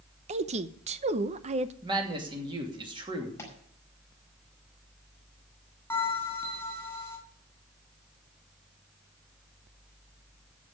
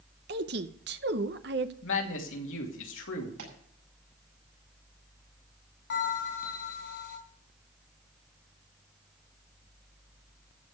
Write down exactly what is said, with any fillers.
eighty-two? I had. Madness in youth is true.